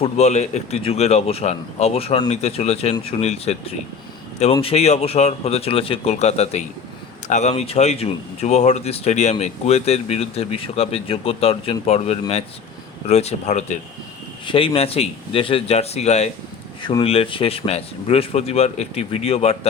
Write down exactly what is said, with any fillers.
ফুটবলে একটি যুগের অবসান অবসর নিতে চলেছেন সুনীল ছেত্রী এবং সেই অবসর হতে চলেছে কলকাতাতেই। আগামী ছয় জুন যুবভারতী স্টেডিয়ামে কুয়েতের বিরুদ্ধে বিশ্বকাপের যোগ্যতা অর্জন পর্বের ম্যাচ রয়েছে ভারতের। সেই ম্যাচেই দেশের জার্সি গায়ে সুনীলের শেষ ম্যাচ। বৃহস্পতিবার একটি ভিডিও বার্তা